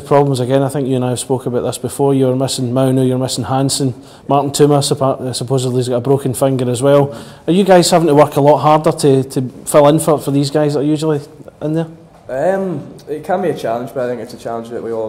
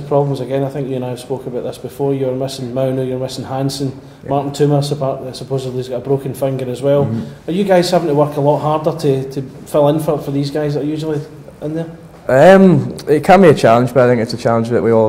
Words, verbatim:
Problems again, I think you and I have spoke about this before. You're missing Maunu, you're missing Hansen. Martin Tuma supposedly has got a broken finger as well. Mm-hmm. Are you guys having to work a lot harder to, to fill in for, for these guys that are usually in there? Um, it can be a challenge, but I think it's a challenge that we all